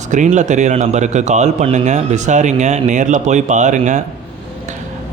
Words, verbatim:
ஸ்க்ரீனில் தெரிகிற நம்பருக்கு கால் பண்ணுங்கள், விசாரிங்க, நேரில் போய் பாருங்கள்.